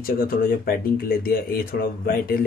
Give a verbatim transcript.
जगह थोड़ा जो पैडिंग के लिए दिया, ये थोड़ा वाइट